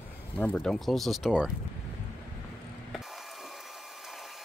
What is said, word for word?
Remember, don't close this door.